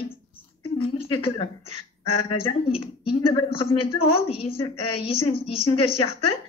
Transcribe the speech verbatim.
неше түрі. Және енді бір қызметі ол есімдер сияқты